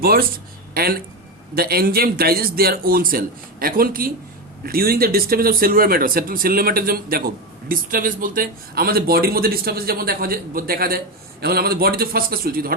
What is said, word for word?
burst and the enzyme digests their own cell. এখন কি during the disturbance of cellular matter, cellular matter দেখো disturbance বলতে আমাদের বডির মধ্যে ডিস্টার্বেন্স যেমন দেখা যায় দেখা দেয়। এখন আমাদের বডি তো ফার্স্ট ক্লাস চলছে,